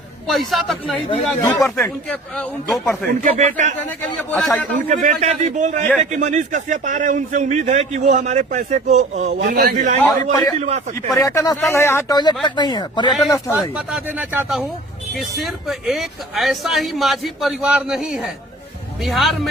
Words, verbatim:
पैसा तक नहीं दिया गया। दो परसेंट उनके दो परसेंट उनके बेटा देने के लिए बोला। अच्छा, उनके बेटा जी बोल रहे थे कि मनीष कश्यप आ रहे हैं, उनसे उम्मीद है कि वो हमारे पैसे को वापस दिलाएंगे, वही दिलवा सकते हैं। पर्यटन स्थल है, यहाँ टॉयलेट तक नहीं है, पर्यटन स्थल है। बता देना चाहता हूँ कि सिर्फ एक ऐसा ही माझी परिवार नहीं है बिहार में।